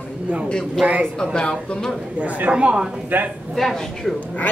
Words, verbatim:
No, it was right. about the money. Come on, that that's true.